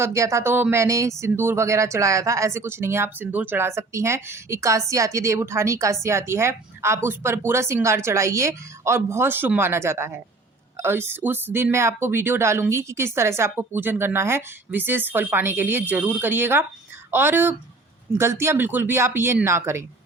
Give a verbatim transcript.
लग गया था तो मैंने सिंदूर वगैरह चढ़ाया था, ऐसे कुछ नहीं है, आप सिंदूर चढ़ा सकती हैं। इक्यासी आती है, देव उठानी इक्यासी आती है, आप उस पर पूरा श्रृंगार चढ़ाइए और बहुत शुभ माना जाता है। इस उस दिन मैं आपको वीडियो डालूंगी कि किस तरह से आपको पूजन करना है, विशेष फल पाने के लिए ज़रूर करिएगा और गलतियां बिल्कुल भी आप ये ना करें।